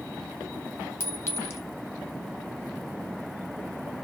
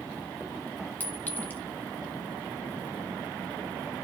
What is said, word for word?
(no speech)